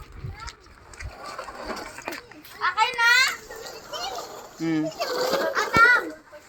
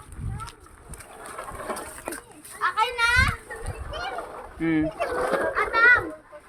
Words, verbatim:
Okay na? Hmm.